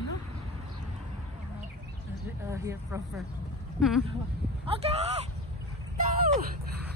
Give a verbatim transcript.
No. Uh, here from first. Hmm. Okay. Go.